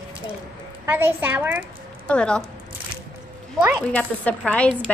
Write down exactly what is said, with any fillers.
Are they sour? A little. What? We got the surprise bag.